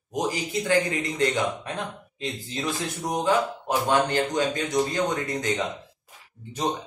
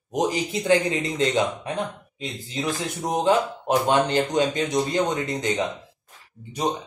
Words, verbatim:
वो एक ही तरह की रीडिंग देगा, है ना, कि जीरो से शुरू होगा और वन या टू एम्पियर जो भी है वो रीडिंग देगा। जो